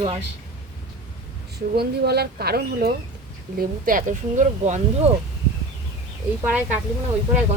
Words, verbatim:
সুগন্ধি বলার কারণ হলো লেবুতে এত সুন্দর গন্ধ, এই পাড়ায় কাটলে মনে ওই পাড়ায়